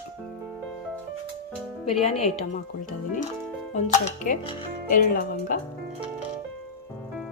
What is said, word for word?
Biryani item ಹಾಕ್ಕೊಳ್ತಾ ಇದ್ದೀನಿ. ಒಂದು ಚಕ್ಕೆ, ಎರಡು ಲವಂಗ,